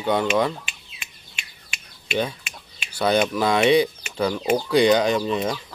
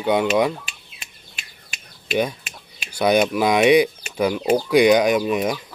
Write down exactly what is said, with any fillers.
kawan-kawan ya, sayap naik dan oke ya ayamnya ya.